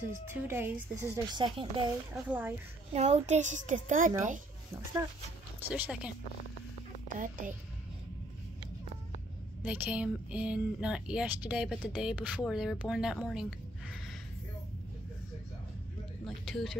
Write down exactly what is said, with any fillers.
This is two days. This is their second day of life. No, this is the third no. day. No, it's not. It's their second. Third day. They came in not yesterday, but the day before. They were born that morning. Like two, three.